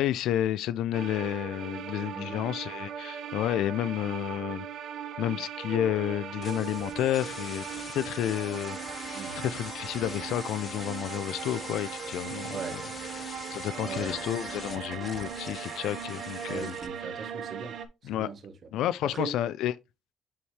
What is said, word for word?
Et il s'est il s'est donné les les exigences et ouais et même euh, même ce qui est euh, d'hygiène alimentaire, il est très très euh, très très difficile avec ça quand on lui dit on va manger au resto ou quoi et tu te dis ah, non, Ouais, ça dépend quel ouais, resto, vous allez manger où, et tic et tchac et donc ouais, et puis fais attention, c'est bien. C'est euh, ouais bien ça, tu vois. Ouais franchement Après, ça et